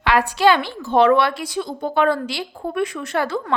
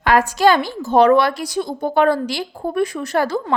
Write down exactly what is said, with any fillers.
আজকে আমি ঘরোয়া কিছু উপকরণ দিয়ে খুবই সুস্বাদু